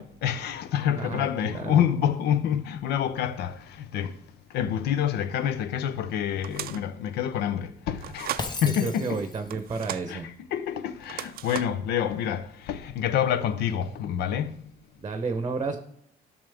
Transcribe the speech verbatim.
Preparadme un, un, una bocata de embutidos, de carnes, de quesos, porque mira, me quedo con hambre. Yo creo que voy también para eso. Bueno, Leo, mira, encantado de hablar contigo, ¿vale? Dale, un abrazo.